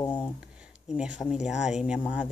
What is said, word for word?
con i miei familiari, mia madre.